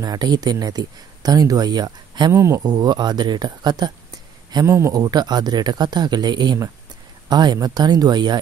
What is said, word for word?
නාට හිතෙන්නේ නැති තනිදු අයියා හැමෝම ඌව ආදරයට කතා හැමෝම ඌට ආදරයට කතා කළේ එහෙම. ආයෙම තනිදු අයියා